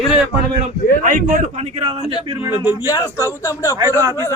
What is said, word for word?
High court పనికిరాదని చెప్పారు madam.